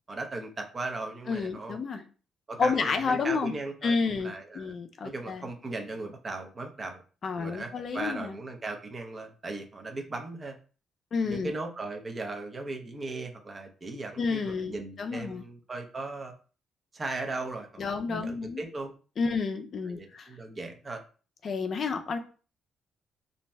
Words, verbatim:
Họ đã từng tập qua rồi nhưng mà Ừm, họ đúng rồi, họ ôn cần lại thôi, nâng đúng cao kỹ hông? năng thôi, ôn Ừm, lại, ờ, ừm, ô nói chung là kê. không dành cho người bắt đầu mới bắt đầu, Ờ, người cũng đã có học lý qua rồi nha. muốn nâng cao kỹ năng lên, tại vì họ đã biết bấm ha, những Ừm. cái nốt rồi, bây giờ giáo viên chỉ nghe hoặc là chỉ dẫn chứ mà Ừm, nhìn đúng rồi. xem coi có sai ở đâu rồi họ Đúng, hướng dẫn đúng, trực đúng. tiếp luôn. Ừm, Tại ừm. vậy nó cũng đơn giản thôi. Thì mình thấy học on